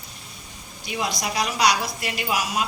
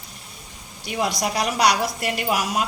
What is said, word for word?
ఈ వర్షాకాలం బాగా వస్తాయండి వామ్మ